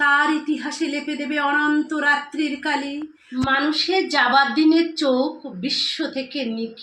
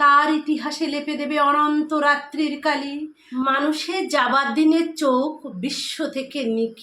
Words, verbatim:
তার ইতিহাসে লেপে দেবে অনন্ত রাত্রির কালি। মানুষের যাবার দিনের চোখ বিশ্ব থেকে নিখি